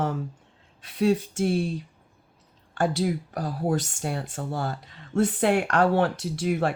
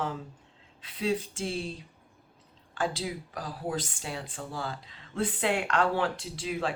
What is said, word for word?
Um, fifty, I do a horse stance a lot. Let's say I want to do like